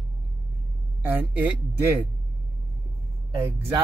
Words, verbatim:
And it did exactly